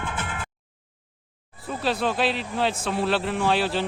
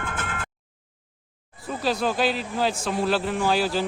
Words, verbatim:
શું કહેશો, કઈ રીતનું આજ સમૂહ લગ્નનું આયોજન